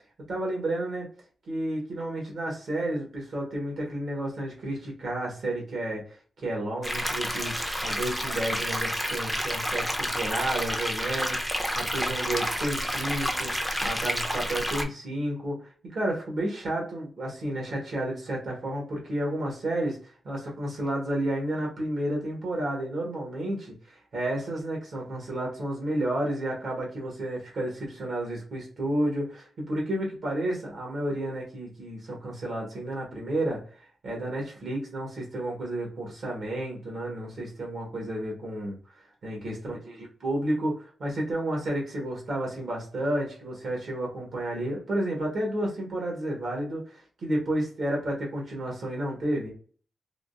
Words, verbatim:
Eu tava lembrando, né, que, que normalmente nas séries o pessoal tem muito aquele negócio, né, de criticar a série que é, que é longa, a gente vê que a Breaking Bad, né, tem, tem sete temporadas, ou menos, a Prison Break tem cinco, a Casa de Papel tem cinco, e cara, ficou bem chato, assim, né, chateado de certa forma, porque algumas séries, elas são canceladas ali ainda na primeira temporada, e normalmente, essas, né, que são canceladas são as melhores, e acaba que você, né, fica decepcionado às vezes com o estúdio, e por incrível que pareça, a maioria, né, que, que são canceladas ainda na primeira, é da Netflix, não sei se tem alguma coisa a ver com orçamento, né, não sei se tem alguma coisa a ver com, né, em questão de, de público, mas você tem alguma série que você gostava, assim, bastante, que você chegou a acompanhar ali, por exemplo, até duas temporadas é válido, que depois era para ter continuação e não teve?